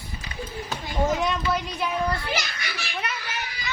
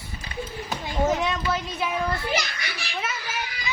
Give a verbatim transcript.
O, yan ang boy ni Jairus.